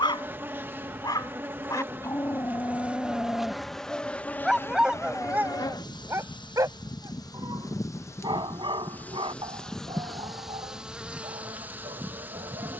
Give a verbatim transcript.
(no speech)